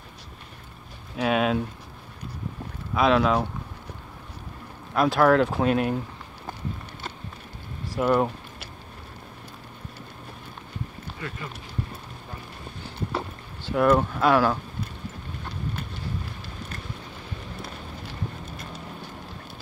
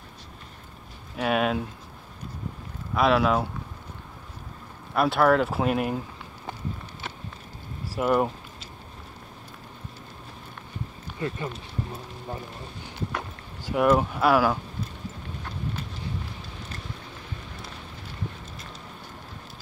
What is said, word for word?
and I don't know, I'm tired of cleaning, so here comes so I don't know.